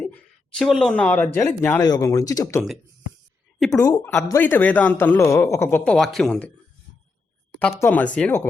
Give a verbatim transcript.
చివరిలో ఉన్న ఆరు అధ్యాయాలు జ్ఞానయోగం గురించి చెప్తుంది. ఇప్పుడు అద్వైత వేదాంతంలో ఒక గొప్ప వాక్యం ఉంది, తత్వమసి అని ఒక